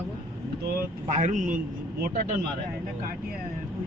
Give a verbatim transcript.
तो बाहेरून मोठा टन मारायला काठी आहे.